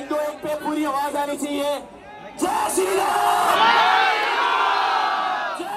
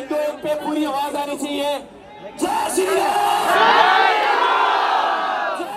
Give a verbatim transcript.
दो एम पे पूरी आवाज आनी चाहिए। जय श्री राम।